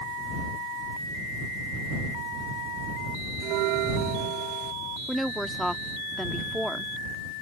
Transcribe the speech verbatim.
We're no worse off than before.